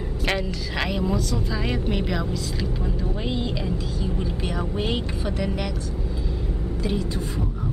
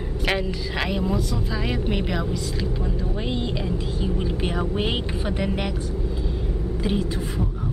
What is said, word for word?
and I am also tired. Maybe I will sleep on the way and he will be awake for the next three to four hours.